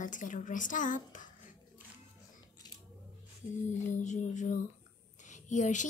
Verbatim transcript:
Let's get all dressed up. Here she